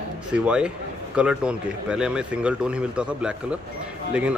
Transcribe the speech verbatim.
सिवाय colour tone के। पहले हमें सिंगल टोन ही मिलता था ब्लैक कलर, लेकिन